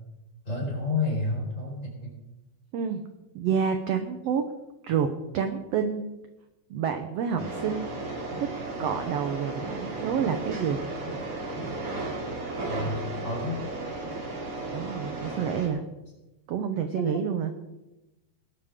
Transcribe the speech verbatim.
Có thôi, không thôi. Ừm, da trắng muốt, ruột trắng tinh. Bạn với học sinh thích cọ đầu vào giảng số là cái gì? Ờ, Sao lại vậy? Cũng không thèm suy nghĩ luôn hả?